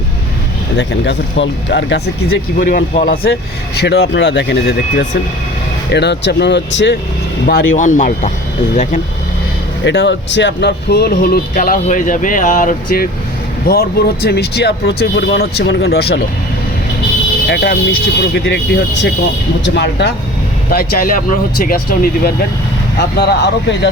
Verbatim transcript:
দেখেন গাছের ফল, আর গাছে কী যে কী পরিমাণ ফল আছে সেটাও আপনারা দেখেন। এই যে দেখতে পাচ্ছেন, এটা হচ্ছে আপনার হচ্ছে বাড়ি ওয়ান মালটা। এই যে দেখেন, এটা হচ্ছে আপনার ফুল হলুদ কালার হয়ে যাবে, আর হচ্ছে ভরপুর হচ্ছে মিষ্টি, আর প্রচুর পরিমাণ হচ্ছে মনে করেন রসালো। এটা মিষ্টি প্রকৃতির একটি হচ্ছে হচ্ছে মালটা, তাই চাইলে আপনারা হচ্ছে গাছটাও নিতে পারবেন। আপনারা আরও পেয়ে যাচ্ছেন